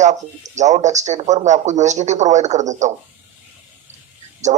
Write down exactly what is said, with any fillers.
आप जाओ डेस्कटेन पर, मैं आपको यूएसडीटी प्रोवाइड कर देता हूँ। जब